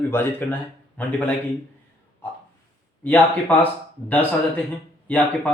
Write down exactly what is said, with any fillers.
विभाजित करना है, मल्टीप्लाई की, ये आपके पास दस आ जाते हैं, ये आपके पास